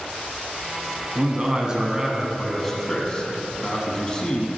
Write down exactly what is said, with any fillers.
Whose eyes are at the player's tricks? How did you see